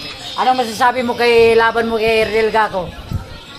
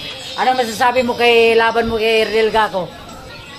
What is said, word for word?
Anong masasabi mo kay laban mo kay Riel Gaco?